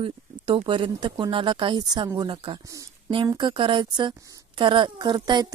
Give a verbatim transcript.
तोपर्यंत कोणाला काहीच सांगू नका. नेमकं करायचं करा करताय